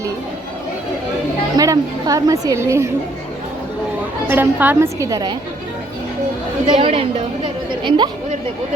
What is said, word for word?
Madam ಫಾರ್ಮಸಿಯಲ್ಲಿ madam ಫಾರ್ಮಸಿಗೆ ಇದ್ದಾರೆ. ಎಂದ